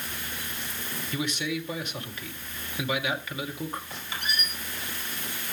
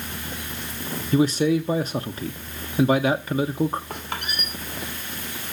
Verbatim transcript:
He was saved by a subtlety, and by that political